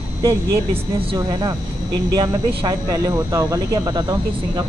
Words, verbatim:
तो ये बिज़नेस जो है ना इंडिया में भी शायद पहले होता होगा, लेकिन मैं बताता हूँ कि सिंगापुर